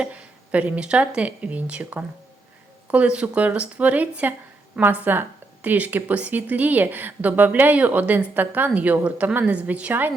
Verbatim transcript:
перемішати вінчиком. Коли цукор розтвориться, маса трішки посвітліє, додаю один стакан йогурту. У мене звичайний.